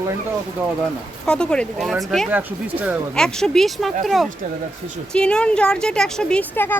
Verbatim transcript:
কত করে দিবেন আজকে? একশো বিশ টাকা। একশো বিশ মাত্র। চিনন জর্জেট একশো বিশ টাকা